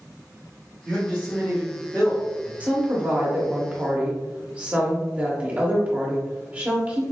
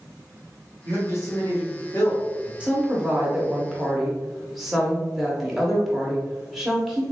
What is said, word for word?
Your disseminated bill. Some provide that one party, some that the other party, shall keep